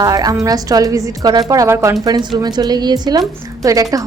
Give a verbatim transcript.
আর আমরা stall visit করার পর আবার কনফারেন্স রুমে চলে গিয়েছিলাম। তো এটা একটা